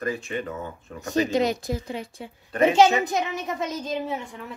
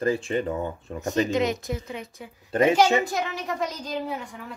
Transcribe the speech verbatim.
Trecce? No, sono capelli... Sì, trecce, trecce. Trecce. Perché non c'erano i capelli di Hermione, se no